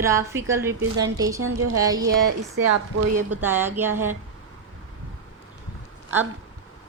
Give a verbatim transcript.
Graphical representation जो है ये इससे आपको ये बताया गया है। अब